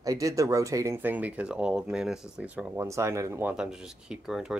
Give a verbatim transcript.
I did the rotating thing because all of Manus' leaves were on one side, and I didn't want them to just keep growing towards